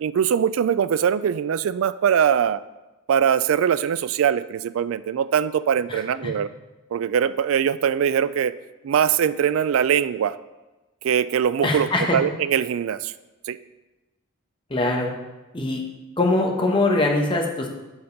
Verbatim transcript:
Incluso muchos me confesaron que el gimnasio es más para, para hacer relaciones sociales principalmente, no tanto para entrenar, de verdad. Porque cre- ellos también me dijeron que más entrenan la lengua que, que los músculos como tal en el gimnasio. Sí. Claro. ¿Y cómo cómo organizas tus